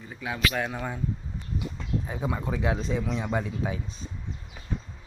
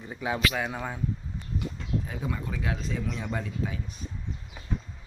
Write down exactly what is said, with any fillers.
Reklamo tayo naman. Sabi ko, makurigalo sa imo niya Valentine's.